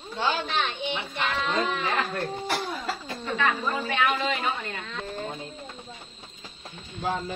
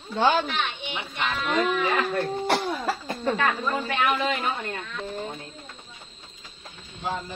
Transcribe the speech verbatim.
น้องมันขาดเลยแล้วเลยตัดคนไปเอาเลยเนาะนี่นะบ้าน